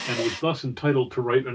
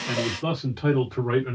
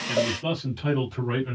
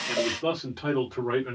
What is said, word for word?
and was thus entitled to write